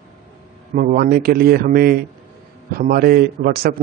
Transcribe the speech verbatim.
मंगवाने के लिए हमें हमारे व्हाट्सएप